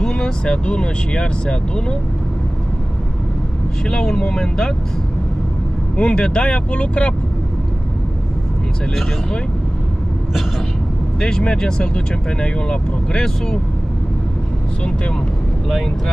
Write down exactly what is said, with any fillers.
adună, se adună și iar se adună și la un moment dat, unde dai, acolo crap. Înțelegeți voi? Deci mergem să-l ducem pe Neion la Progresul. Suntem la intrare.